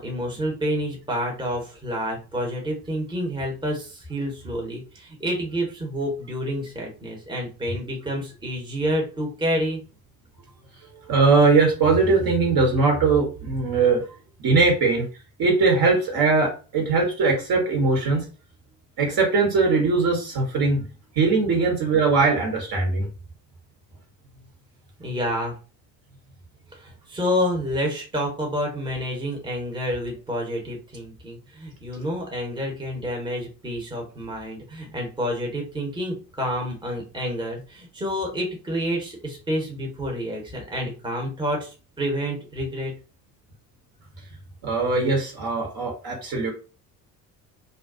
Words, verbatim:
Emotional pain is part of life. Positive thinking helps us heal slowly. It gives hope during sadness, and pain becomes easier to carry. Uh, yes, positive thinking does not uh, mm, uh, deny pain. It uh, helps. Uh, it helps to accept emotions. Acceptance uh, reduces suffering. Healing begins with- while understanding. Yeah. So let's talk about managing anger with positive thinking. You know, anger can damage peace of mind, and positive thinking calm an- anger. So it creates space before reaction, and calm thoughts prevent regret. Uh, yes, uh, uh, absolute.